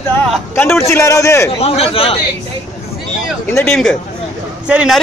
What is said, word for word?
கண்டுபிடிச்சிங்களா யாராவது இந்த டீமுக்கு? சரி.